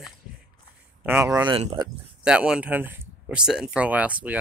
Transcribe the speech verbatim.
They're all running, but that one ton we're sitting for a while, so we got